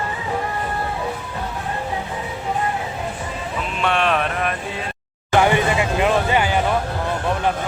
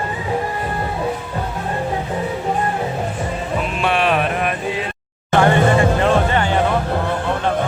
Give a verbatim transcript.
રાવી રીતે કંઈક મેળો છે અહીંયાનો ભવનાથ